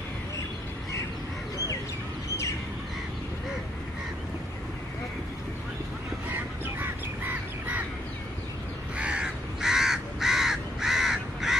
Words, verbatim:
(no speech)